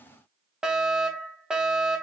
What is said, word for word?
(no speech)